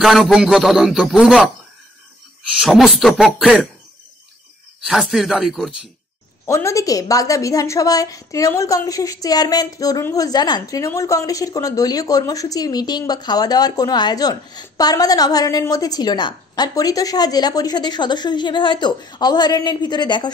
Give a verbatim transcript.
পুঙ্খানুপুঙ্খ তদন্ত পূর্বক সমস্ত পক্ষের শাস্তির দাবি করছি। অন্যদিকে বাগদা বিধানসভায় তৃণমূল কংগ্রেসের চেয়ারম্যান তরুণ ঘোষ জানান, তৃণমূল কংগ্রেসের কোনো দলীয় কর্মসূচি, মিটিং বা খাওয়া দাওয়ার কোনো আয়োজন পারমাদান অভয়ারণ্যের মধ্যে ছিল না। আর পরিত সাহা জেলা পরিষদের সদস্য হিসেবে হয়তো অভয়ারণ্যের ভিতরে দেখা